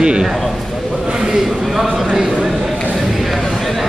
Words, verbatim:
Hey.